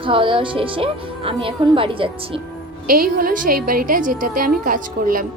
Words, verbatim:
খাওয়া দাওয়া শেষে আমি এখন বাড়ি যাচ্ছি। এই হলো সেই বাড়িটা যেটাতে আমি কাজ করলাম।